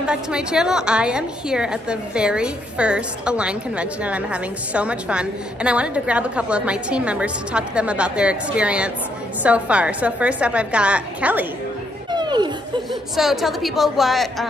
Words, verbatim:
Back to my channel. I am here at the very first Align convention and I'm having so much fun, and I wanted to grab a couple of my team members to talk to them about their experience so far. So first up I've got Kelly. So tell the people what